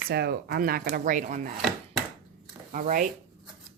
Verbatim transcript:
So I'm not going to write on that. All right?